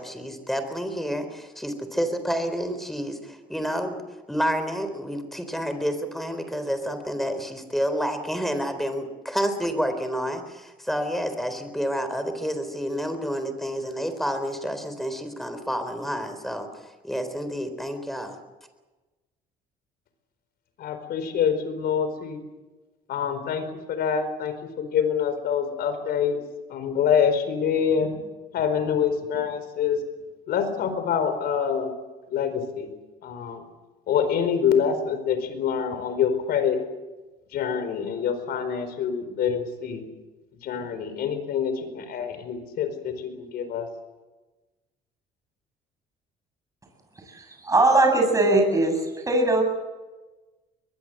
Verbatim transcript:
She's definitely here. She's participating. She's, you know, learning. We're teaching her discipline because that's something that she's still lacking, and I've been constantly working on. So, yes, as she be around other kids and seeing them doing the things and they following instructions, then she's going to fall in line. So, yes, indeed. Thank y'all. I appreciate you, Loyalty. Um, thank you for that. Thank you for giving us those updates. I'm glad she did, having new experiences. Let's talk about uh, legacy um, or any lessons that you learned on your credit journey and your financial literacy journey. Anything that you can add, any tips that you can give us? All I can say is pay the